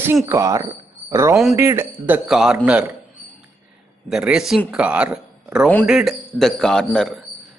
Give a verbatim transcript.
racing car rounded the corner. The racing car rounded the corner.